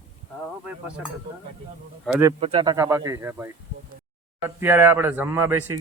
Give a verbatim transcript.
હજી પચાસ ટકા બાકી છે ભાઈ. અત્યારે આપણે જમવા બેસી